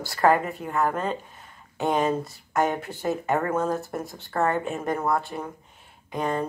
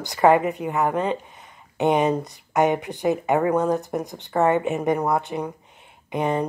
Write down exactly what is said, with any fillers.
Subscribe if you haven't. And I appreciate everyone that's been subscribed and been watching. And